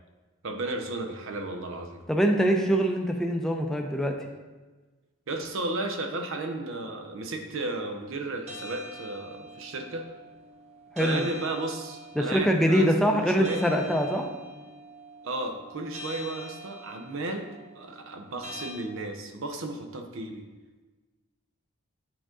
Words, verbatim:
ربنا يرزقنا بالحلال والله العظيم. طب انت ايه الشغل اللي انت فيه نظامه طيب دلوقتي؟ يا اسطى والله شغال حاليا، آه، مسكت آه، مدير الحسابات آه، في الشركة. حلو. فقادر بقى، بص ده انا الشركة قاعد انا الجديدة صح؟ كل غير اللي انت شوية، سرقتها صح؟ اه كل شوية بقى يا اسطى عمال آه، بخصم للناس، بخصم احطها في جيبي.